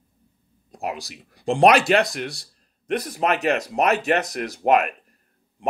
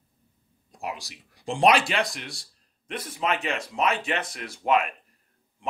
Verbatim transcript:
obviously. But my guess is, this is my guess. My guess is what?